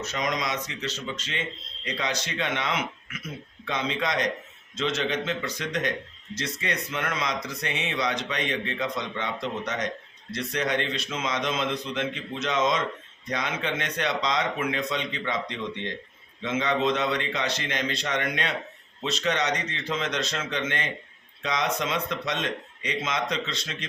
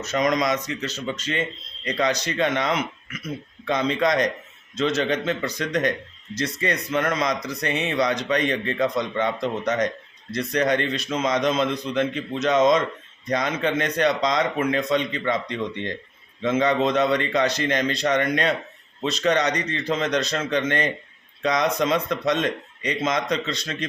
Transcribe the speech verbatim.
श्रावण मास की कृष्ण पक्षी एकादशी का नाम कामिका है, जो जगत में प्रसिद्ध है, जिसके स्मरण मात्र से ही वाजपेयी यज्ञ का फल प्राप्त होता है, जिससे हरि विष्णु माधव मधुसूदन की पूजा और ध्यान करने से अपार पुण्य फल की प्राप्ति होती है। गंगा, गोदावरी, काशी, नैमिषारण्य, पुष्कर आदि तीर्थों में दर्शन करने का समस्त फल एकमात्र कृष्ण की